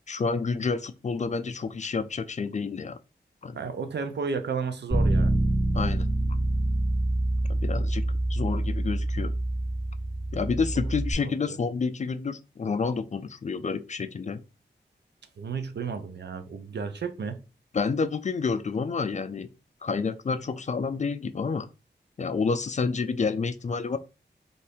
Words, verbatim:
Şu an güncel futbolda bence çok iş yapacak şey değildi ya. Hani Yani o tempoyu yakalaması zor ya. aynen. Birazcık zor gibi gözüküyor. Ya bir de sürpriz bir şekilde son bir iki gündür Ronaldo konuşuluyor garip bir şekilde. Bunu hiç duymadım ya. O gerçek mi? Ben de bugün gördüm ama yani kaynaklar çok sağlam değil gibi ama ya olası sence bir gelme ihtimali var.